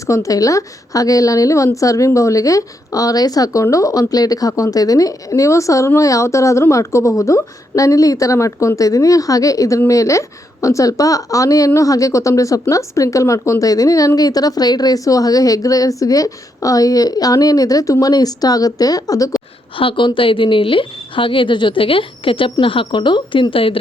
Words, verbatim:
ಹಾಕ್ಕೊತ ಇಲ್ಲ. ಹಾಗೆ ಇಲ್ಲ ನಾನಿಲ್ಲಿ ಒಂದು ಸರ್ವಿಂಗ್ ಬೌಲಿಗೆ ರೈಸ್ ಹಾಕ್ಕೊಂಡು ಒಂದು ಪ್ಲೇಟಿಗೆ ಹಾಕ್ಕೊತ ಇದ್ದೀನಿ. ನೀವು ಸರ್ವ್ನ ಯಾವ ಥರ ಆದರೂ ಮಾಡ್ಕೋಬಹುದು. ನಾನಿಲ್ಲಿ ಈ ಥರ ಮಾಡ್ಕೊತ ಇದ್ದೀನಿ. ಹಾಗೆ ಇದ್ರ ಮೇಲೆ ಒಂದು ಸ್ವಲ್ಪ ಆನಿಯನ್ನು ಹಾಗೆ ಕೊತ್ತಂಬರಿ ಸೊಪ್ಪನ್ನ ಸ್ಪ್ರಿಂಕಲ್ ಮಾಡ್ಕೊತ ಇದ್ದೀನಿ. ನನಗೆ ಈ ಥರ ಫ್ರೈಡ್ ರೈಸು ಹಾಗೆ ಎಗ್ ರೈಸ್ಗೆ ಆನಿಯನ್ ಇದ್ದರೆ ತುಂಬಾ ಇಷ್ಟ ಆಗುತ್ತೆ, ಅದಕ್ಕೂ ಹಾಕ್ಕೊತ ಇದ್ದೀನಿ ಇಲ್ಲಿ. ಹಾಗೆ ಇದ್ರ ಜೊತೆಗೆ ಕೆಚಪ್ನ ಹಾಕ್ಕೊಂಡು ತಿಂತಾಯಿದ್ರೆ